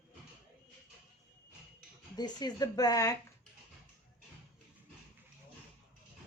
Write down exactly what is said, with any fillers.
This is the back.